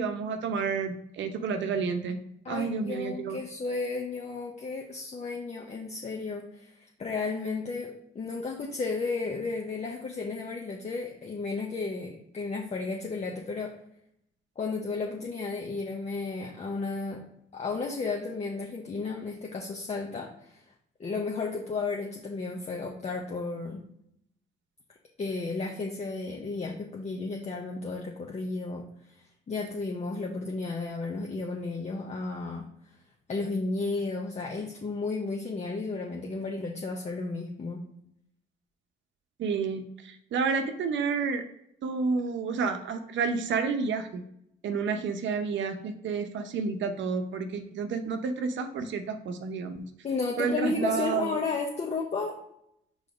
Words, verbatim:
Vamos a tomar eh, chocolate caliente. Ay, Ay, Dios mío, ya no, quiero. qué sueño, qué sueño, en serio. Realmente nunca escuché de, de, de las excursiones de Bariloche y menos que, que una fábrica de chocolate, pero cuando tuve la oportunidad de irme a una, a una ciudad también de Argentina, en este caso Salta, lo mejor que pude haber hecho también fue optar por eh, la agencia de, de viajes porque ellos ya te arman todo el recorrido. Ya tuvimos la oportunidad de habernos ido con ellos a, a los viñedos, o sea, es muy, muy genial y seguramente que en Bariloche va a ser lo mismo. Sí, la verdad que tener tu, o sea, a- realizar el viaje en una agencia de viajes te facilita todo porque no te, no te estresas por ciertas cosas, digamos. ¿Y no tu Por el planificación traslado. ahora es tu ropa?